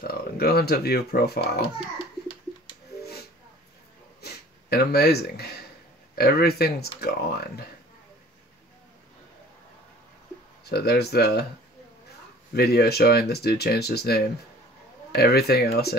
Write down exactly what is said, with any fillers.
So go into view profile. And amazing. Everything's gone. So there's the video showing this dude changed his name. Everything else